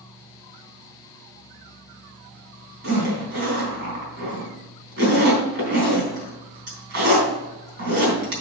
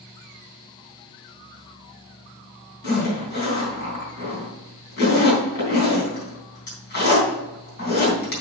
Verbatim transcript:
(no speech)